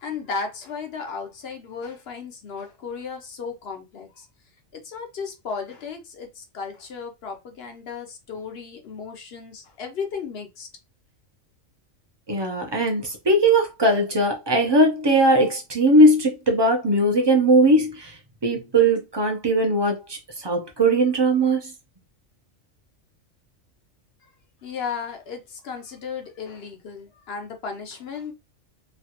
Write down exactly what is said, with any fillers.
And that's why the outside world finds North Korea so complex. It's not just politics, it's culture, propaganda, story, emotions, everything mixed. Yeah, and speaking of culture, I heard they are extremely strict about music and movies. People can't even watch South Korean dramas. Yeah, it's considered illegal. And the punishment?